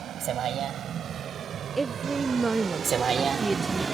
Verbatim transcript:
Bisa bahaya. Every moment. Bisa bahaya.